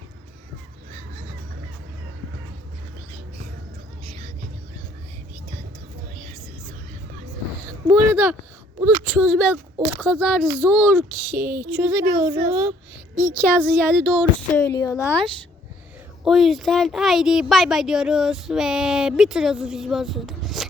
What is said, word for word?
Bu arada bunu çözmek o kadar zor ki çözemiyorum. İlk yazı yani doğru söylüyorlar. O yüzden haydi bay bay diyoruz ve bitiriyoruz videomuzu.